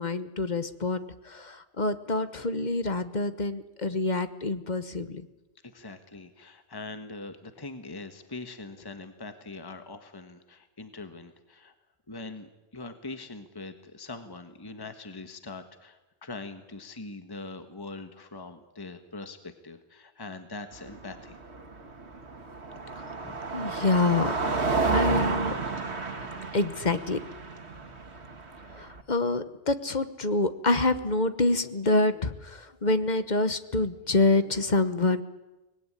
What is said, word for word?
mind to respond uh, thoughtfully rather than react impulsively. Exactly. And uh, the thing is, patience and empathy are often intertwined. When you are patient with someone, you naturally start trying to see the world from their perspective, and that's empathy. Yeah, exactly. Uh, that's so true. I have noticed that when I rush to judge someone,